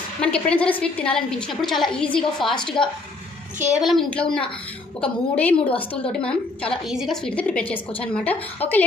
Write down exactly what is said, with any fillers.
మనకి ఎప్పుడైనా సరే స్వీట్ తినాలనిపించినప్పుడు చాలా ఈజీగా ఫాస్ట్గా కేవలం ఇంట్లో ఉన్న ఒక మూడే మూడు వస్తువులతోటి మనం చాలా ఈజీగా స్వీట్ అయితే ప్రిపేర్ చేసుకోవచ్చు అనమాట. ఓకే.